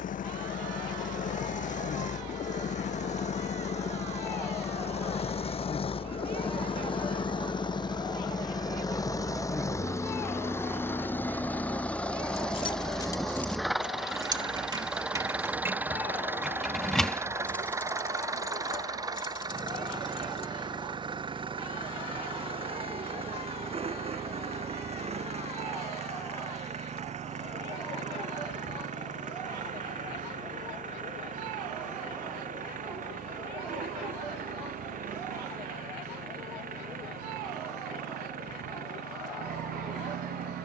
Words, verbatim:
Mhm. Mhm. Mhm. Mhm.